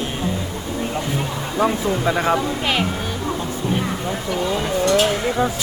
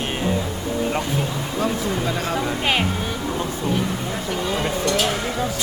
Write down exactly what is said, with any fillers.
ล่องซุงล่องซุงกันนะครับล่องแก่งล่องซุงล่องซุงเออนี่ก็